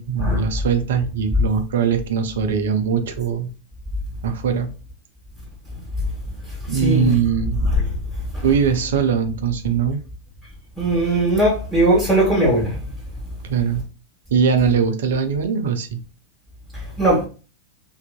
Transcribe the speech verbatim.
las sueltas y lo más probable es que no sobrevivan mucho afuera. Sí. Mm, tú vives solo entonces, ¿no? Mm, no, vivo solo con mi abuela. Claro. ¿Y a ella no le gustan los animales o sí? No,